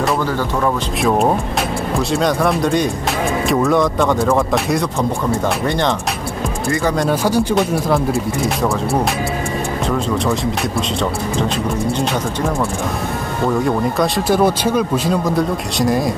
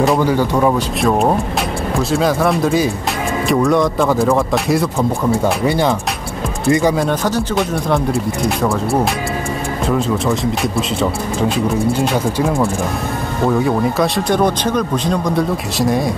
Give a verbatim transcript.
여러분들도 돌아보십시오. 보시면 사람들이 이렇게 올라갔다가 내려갔다 계속 반복합니다. 왜냐? 여기 가면은 사진 찍어주는 사람들이 밑에 있어가지고 저런 식으로, 저 지금 밑에 보시죠? 저런 식으로 인증샷을 찍는 겁니다. 오, 여기 오니까 실제로 책을 보시는 분들도 계시네.